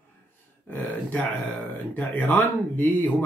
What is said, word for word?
نتاع نتاع إيران اللي هما